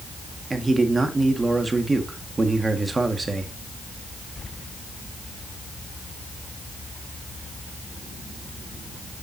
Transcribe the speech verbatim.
And he did not need Laura's rebuke when he heard his father say,